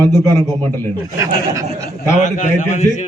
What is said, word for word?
దుకాణం కొమ్మంటలేను. కాబట్టి దయచేసి